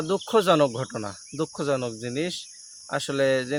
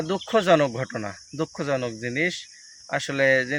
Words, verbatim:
দুঃখজনক ঘটনা, দুঃখজনক জিনিস আসলে।